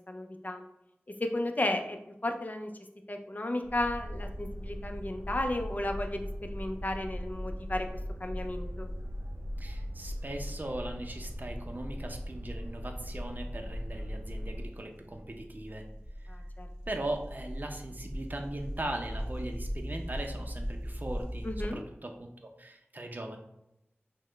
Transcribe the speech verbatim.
questa novità. E secondo te è più forte la necessità economica, la sensibilità ambientale o la voglia di sperimentare nel motivare questo cambiamento? Spesso la necessità economica spinge l'innovazione per rendere le aziende agricole più competitive, Ah, certo. però eh, la sensibilità ambientale e la voglia di sperimentare sono sempre più forti, Mh-mh. soprattutto appunto tra i giovani.